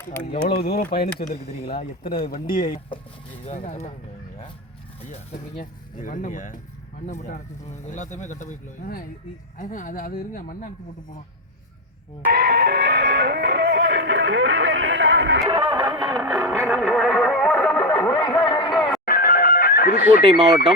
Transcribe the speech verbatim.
எவ்வளோ தூரம் பயணிச்சு வந்திருக்கு தெரியுங்களா? எத்தனை வண்டி ஐயா மண்ணை மண்ணை மட்டும் அடைச்சி போகணும். எல்லாத்தையுமே கட்ட போய்க்குள்ள அது அது இருங்க. மண்ணை அடைச்சி போட்டு போனோம். புதுக்கோட்டை மாவட்டம்